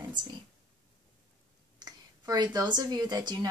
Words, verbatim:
me. For those of you that do not